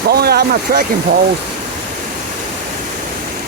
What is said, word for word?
If only I had my trekking poles.